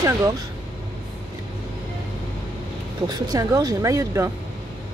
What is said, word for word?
Soutien-gorge. Pour soutien-gorge et maillot de bain.